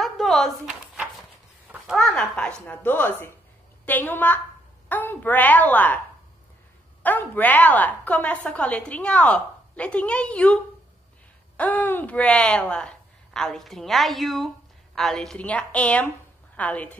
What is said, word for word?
doze. Lá na página doze tem uma umbrella. Umbrella começa com a letrinha O, letrinha U. Umbrella. A letrinha U, a letrinha M, a letrinha